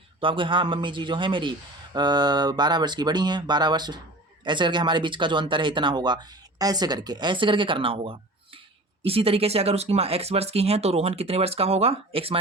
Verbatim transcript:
तो आपके हाँ मम्मी जी जो है मेरी बारह वर्ष की बड़ी हैं, बारह वर्ष, ऐसे करके हमारे बीच का जो अंतर है इतना होगा, ऐसे करके ऐसे करके करना होगा। इसी तरीके से अगर उसकी माँ एक्स वर्ष की हैं तो रोहन कितने वर्ष का होगा, एक्स